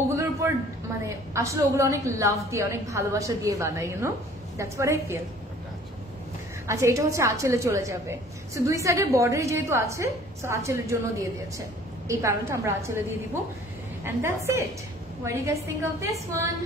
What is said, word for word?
ওগুলোর উপর মানে আসলে ওগুলো অনেক লাভ দিয়ে অনেক ভালোবাসা দিয়ে বানাই, you know, that's what I feel. আচ্ছা, এটা হচ্ছে আঁচলে চলে যাবে। সো দুই সাইডের বর্ডার যেহেতু আছে, সো আঁচলের জন্য দিয়ে দিয়েছে। এই প্যানেলটা আমরা আঁচলে দিয়ে দিব, and that's it. What do you guys think of this one?